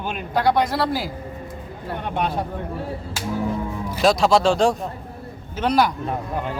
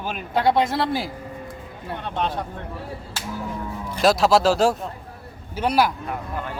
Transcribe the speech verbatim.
বলেন টাকা পাইছেন আপনি? না বাস আপনার দাও থাপা দাও দাও দিবেন না?